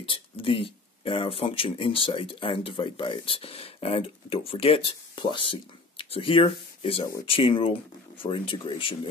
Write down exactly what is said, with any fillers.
the uh, function inside and divide by it. And don't forget, plus c. So here is our chain rule for integration.